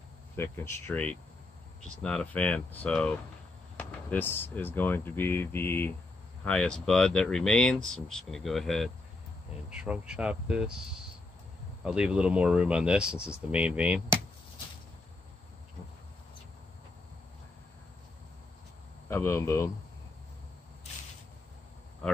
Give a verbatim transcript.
thick and straight. Just not a fan. So this is going to be the highest bud that remains. I'm just going to go ahead and trunk chop this. I'll leave a little more room on this since it's the main vein. A boom boom.